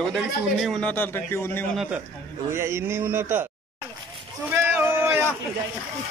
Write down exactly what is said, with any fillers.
Dari sini unata terki uni unata. Oh ya ini unata. Sube oh ya.